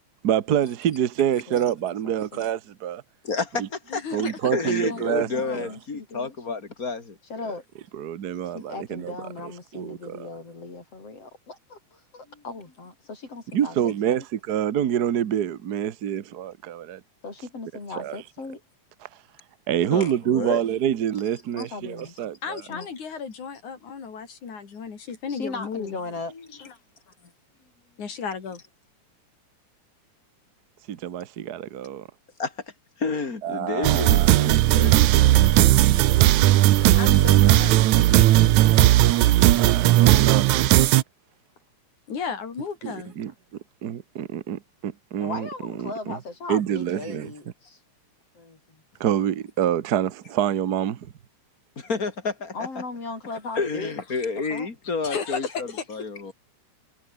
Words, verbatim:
But Pleasure, she just said shut up about them damn classes, bro. When we punching your classes, bro. Keep talking about the classes. Shut up. Hey, bro, they gonna about to know about no school, video to Leah for real. What the fuck? Oh, no. So she gonna send you so messy, cuz. Don't get on that bed messy and fuck, cuz. That, so she finna send y'all sex tape? Hey, Hula Duval, they just listening and shit. What's up, I'm trying to get her to join up. I don't know why she not joining. She's finna she get not finna join up. Then she gotta go. She talking about she gotta go. uh, yeah, I removed her. Why y'all on Clubhouse at y'all? It just listening. Kobe, uh, trying to find your mama. I don't know me on Clubhouse. Hey, you trying to find your mama.